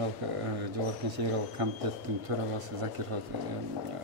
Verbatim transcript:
Georg Kensiro Komitettinin төрағасы Закир